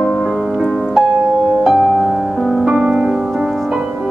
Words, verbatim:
(no speech)